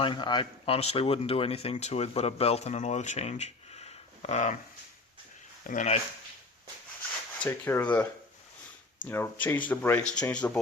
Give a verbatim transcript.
I honestly wouldn't do anything to it but a belt and an oil change. Um, and then I take care of the, you know, change the brakes, change the bolts.